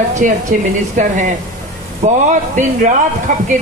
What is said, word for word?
अच्छे अच्छे मिनिस्टर हैं, बहुत दिन रात खप के